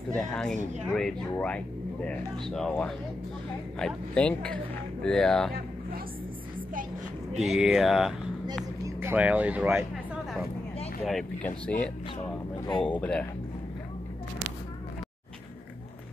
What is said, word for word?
to the hanging bridge right there. So uh, I think the uh, the uh, trail is right from there, if you can see it. So I'm gonna go over there.